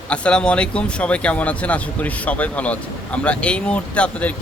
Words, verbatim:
আসসালামু আলাইকুম, সবাই কেমন আছেন? আশা করি সবাই ভালো আছেন। আমরা এই মুহূর্তে আপনাদেরকে